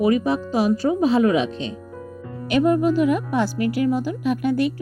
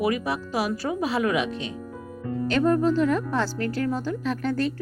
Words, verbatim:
পরিপাকতন্ত্র ভালো রাখে। এবার বন্ধুরা পাঁচ মিনিটের মতন ঢাকনা দিয়ে